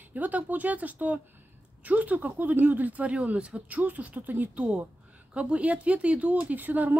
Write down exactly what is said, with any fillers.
И вот так получается, что чувствую какую-то неудовлетворенность, вот чувствую что-то не то. Как бы и ответы идут, и все нормально.